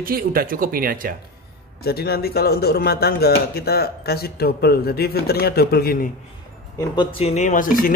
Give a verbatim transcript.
Cuci udah cukup ini aja. Jadi nanti kalau untuk rumah tangga kita kasih double. Jadi filternya double gini. Input sini, masuk sini.